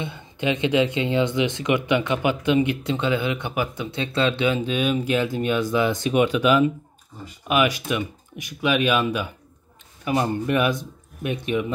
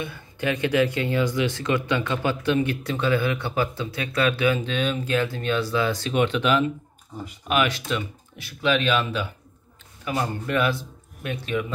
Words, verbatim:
Terk ederken yazdığı sigortadan kapattım. Gittim kaloriferi kapattım. Tekrar döndüm. Geldim yazdığı sigortadan açtım. açtım. Işıklar yandı. Tamam, biraz bekliyorum.